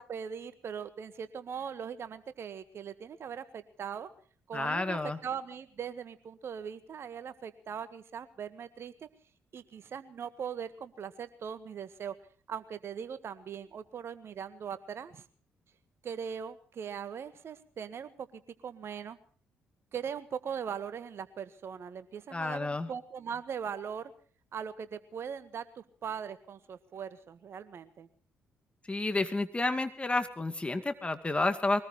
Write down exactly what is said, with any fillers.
pedir, pero en cierto modo, lógicamente que que le tiene que haber afectado, como a mí me ha Claro. afectado a mí desde mi punto de vista, a ella le afectaba quizás verme triste y quizás no poder complacer todos mis deseos. Aunque te digo también, hoy por hoy mirando atrás, creo que a veces tener un poquitico menos crea un poco de valores en las personas, le empiezas a dar un Claro. poco más de valor a lo que te pueden dar tus padres con su esfuerzo, realmente. Sí, definitivamente eras consciente para tu edad, estabas